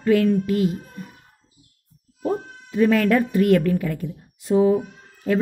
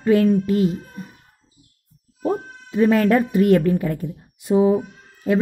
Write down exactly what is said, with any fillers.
Twenty, இப்போ reminder three அப்படின்னு கிடைக்குது. ஸோ